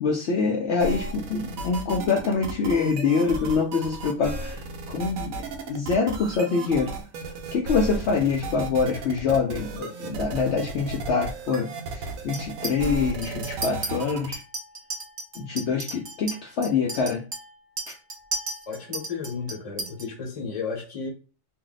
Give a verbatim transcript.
você é aí tipo, um completamente herdeiro que não precisa se preocupar com zero por cento de dinheiro. O que, que você faria tipo, agora, tipo, jovem, da, da idade que a gente tá, pô, vinte e três, vinte e quatro anos, vinte e dois, o que, que que tu faria, cara? Ótima pergunta, cara, porque tipo assim, eu acho que